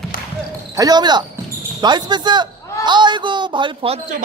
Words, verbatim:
달려갑니다. 나이스 패스. 아이고 발 봤죠.